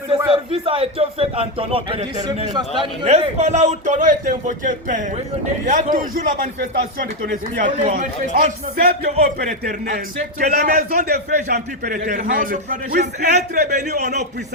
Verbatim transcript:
Ce service a été fait en ton nom, Père éternel. N'est-ce pas là où ton nom est invoqué, Père? Il y a toujours la manifestation de ton esprit à toi. Accepte, oh Père éternel, que la maison de frère Jean-Pierre, Père éternel, puisse être bénie au nom puissant.